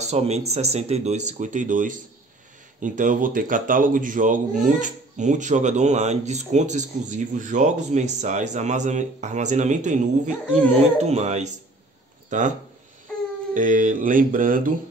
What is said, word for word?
somente sessenta e dois reais e cinquenta e dois centavos. Então eu vou ter catálogo de jogo, multi, multijogador online, descontos exclusivos, jogos mensais, armazenamento em nuvem e muito mais, tá? É, lembrando